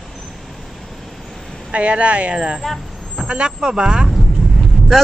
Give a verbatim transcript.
Ayan na, ayan na. Anak pa ba?